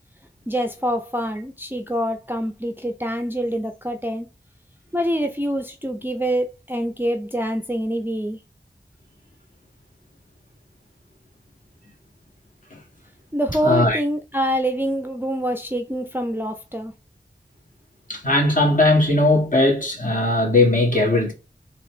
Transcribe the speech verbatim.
Just for fun, she got completely tangled in the curtain, but he refused to give it and kept dancing anyway. The whole Uh, thing, uh, living room was shaking from laughter. and sometimes, you know, pets, uh, they make everything.